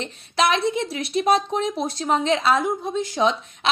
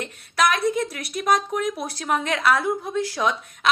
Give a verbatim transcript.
তার দিকে দৃষ্টিপাত করে পশ্চিমবঙ্গের আলুর ভবিষ্যৎ